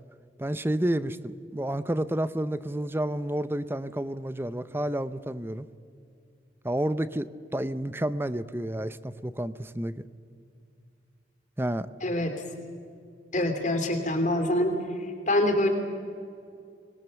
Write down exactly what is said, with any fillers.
Ben şeyde yemiştim. Bu Ankara taraflarında Kızılcahamam'ın orada bir tane kavurmacı var. Bak hala unutamıyorum. Ya oradaki dayı mükemmel yapıyor ya esnaf lokantasındaki. Ya Evet. Evet, gerçekten bazen ben de böyle